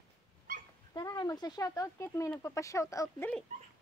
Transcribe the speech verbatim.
Tara kay magsa-shoutout kit, may nagpapa-shoutout dali.